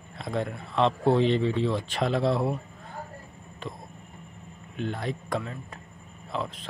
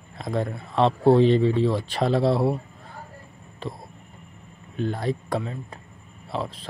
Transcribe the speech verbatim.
अगर आपको ये वीडियो अच्छा लगा हो तो लाइक, कमेंट और